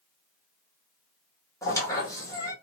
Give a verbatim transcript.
(no speech)